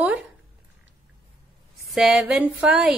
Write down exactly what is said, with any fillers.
four, seven, five.